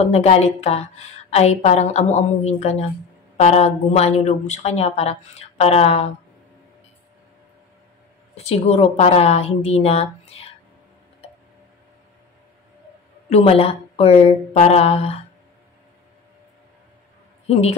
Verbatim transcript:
pag nagalit ka, ay parang amu-amuhin ka na para gumaan yung loob mo sa kanya, para, para, siguro para hindi na lumala or para hindi